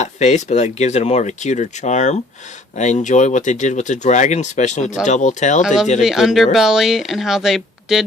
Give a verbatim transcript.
face, but that gives it a more of a cuter charm. I enjoy what they did with the dragon, especially with love, the double tail. They I love did the underbelly work. And how they did